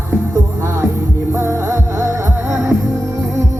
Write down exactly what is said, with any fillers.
ตัวอายนี่มัน